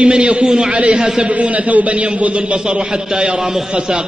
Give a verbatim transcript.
من يكون عليها سبعون ثوبا ينفذ البصر حتى يرى مخ ساق